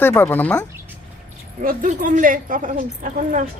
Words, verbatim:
আসতেই পারবো না মা, রোদ্দুর কমলে এখন এখন না।